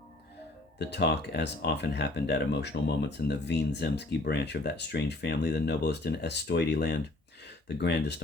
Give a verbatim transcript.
The talk, as often happened at emotional moments in the Wienzemski branch of that strange family, the noblest in Estoidy land, the grandest